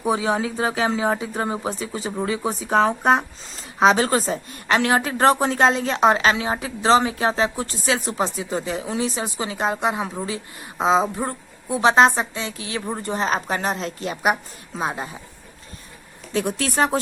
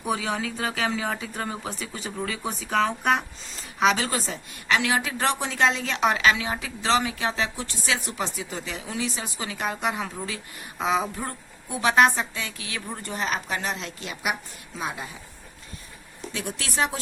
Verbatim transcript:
Chorionic द्रव के amniotic द्रव में उपस्थित कुछ भ्रूणीय कोशिकाओं का, हाँ बिल्कुल सर, एमनियोटिक द्रव को निकालेंगे और एमनियोटिक द्रव में क्या होता है, कुछ सेल्स उपस्थित होते हैं, उन्हीं सेल्स को निकालकर हम भ्रूणी भ्रूण को बता सकते हैं कि ये भ्रूण जो है आपका नर है कि आपका मादा है। देखो तीसरा क्वेश्चन